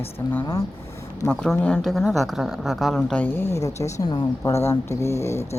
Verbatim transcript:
చేస్తున్నాను. మక్రోని అంటే కన్నా రకరకాలు ఉంటాయి. ఇది వచ్చేసి నేను పొడగాంటివి